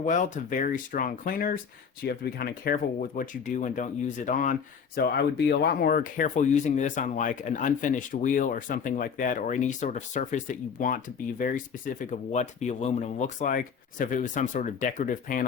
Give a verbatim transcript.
well to very strong cleaners, so you have to be kind of careful with what you do and don't use it on. So I would be a lot more careful using this on like an unfinished wheel or something like that, or any sort of surface that you want to be very specific of what the aluminum looks like. So if it was some sort of decorative panel